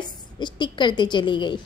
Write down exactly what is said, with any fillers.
Stick करते चली गई।